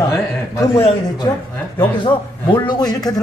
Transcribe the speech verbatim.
네, 네, 그 모양이 됐죠? 네, 네. 여기서 네. 모르고 이렇게 들어